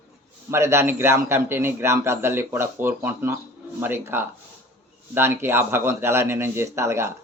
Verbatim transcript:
మరి దాన్ని గ్రామ కమిటీని గ్రామ పెద్దల్ని కూడా కోరుకుంటున్నాం. మరి ఇంకా దానికి ఆ భగవంతుడు ఎలా నిర్ణయం చేస్తే అలాగా